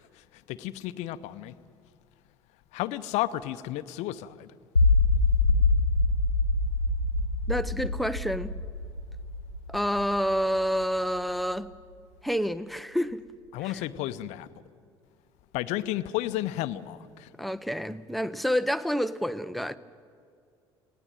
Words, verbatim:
They keep sneaking up on me. How did Socrates commit suicide? That's a good question. Uh, hanging. I want to say poisoned apple. By drinking poison hemlock. Okay, so it definitely was poison, God.